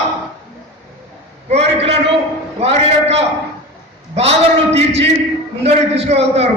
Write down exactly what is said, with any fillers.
కోరికలను వారి యొక్క బాధలను తీర్చి ముందరికి తీసుకువెళ్తారు.